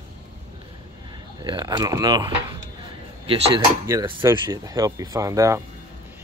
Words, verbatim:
Yeah, I don't know. Guess you'd have to get an associate to help you find out.